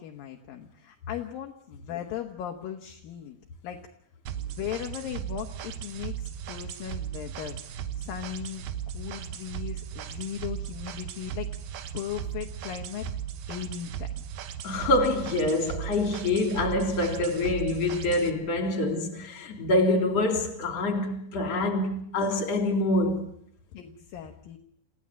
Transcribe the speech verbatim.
Okay, Maithan. I want weather bubble shield. Like wherever I walk, it makes personal weather. Sunny, cool breeze, zero humidity, like perfect climate anytime. Oh, yes, I hate unexpected rain with their inventions. The universe can't prank us anymore. Exactly.